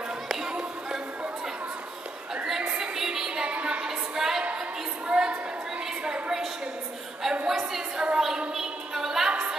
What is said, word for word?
You are important, a glimpse of beauty that cannot be described with these words, but through these vibrations. Our voices are all unique, our laughs